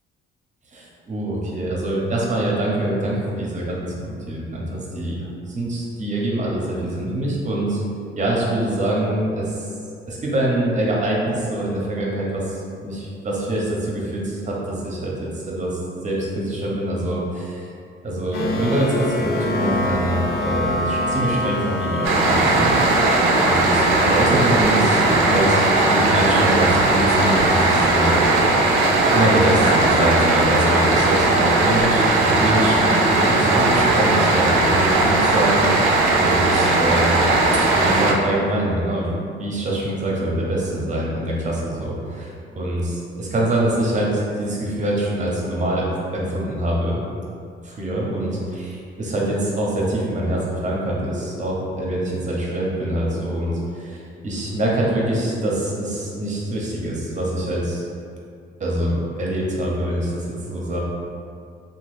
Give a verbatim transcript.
Oh, okay. Also, erstmal ja, danke danke für diese ganzen Punkte, die du genannt hast. Die sind die ergeben alle sehr viel Sinn für mich. Und ja, ich würde sagen, es es gibt ein Ereignis so in der Vergangenheit, was mich was vielleicht dazu geführt hat, dass ich halt jetzt etwas selbstkritischer bin. Also also, nur mal ganz kurz zurück, ich komme aus einer, äh, sch ziemlich strengen Familie. Und meine Eltern haben das als wichtig eingestellt, dass ich möglichst, äh, immer der Beste sein soll. Also, das heißt, in akademisch akademisch möglichst guten Sport, Geburtstag und, ähm, einfach im Allgemeinen, genau, wie ich das schon gesagt habe, der Beste sein in der Klasse so. Und es kann sein, dass ich halt dieses Gefühl halt schon als normal empf empfunden habe früher und es halt jetzt auch sehr tief in meinem Herzen verankert ist, auch, äh, wenn ich jetzt halt Student bin halt so. Und ich merke halt wirklich, dass es nicht richtig ist, was ich halt also erlebt habe, wenn ich das jetzt so sage.